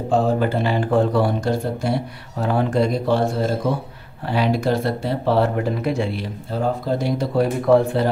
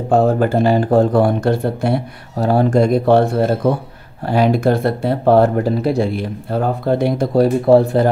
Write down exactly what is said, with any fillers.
Power button and call को on कर सकते हैं और ऑन करके कॉल्स वगैरह को एंड कर सकते हैं पावर बटन के ज़रिए। और ऑफ़ कर देंगे तो कोई भी कॉल्स वगैरह